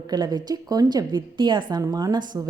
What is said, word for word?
பொருட்களை வச்சு கொஞ்சம் வித்தியாசமான சுவை